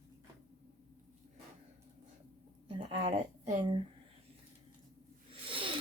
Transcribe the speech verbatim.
and add it in.